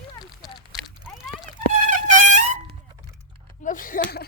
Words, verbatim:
Dobra.